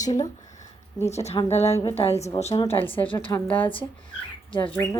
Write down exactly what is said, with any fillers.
ছিল, নিচে ঠান্ডা লাগবে, টাইলস বসানো, টাইলসে একটা ঠান্ডা আছে, যার জন্য